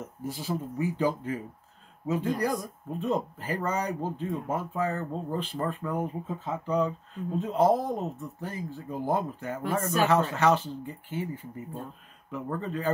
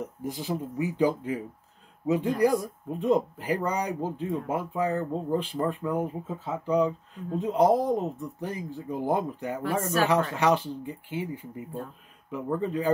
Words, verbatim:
This is something we don't do. We'll do yes. the other. We'll do a hayride. We'll do yeah. a bonfire. We'll roast marshmallows. We'll cook hot dogs. Mm-hmm. We'll do all of the things that go along with that. We're That's not going to go house to house and get candy from people. No. But we're going to do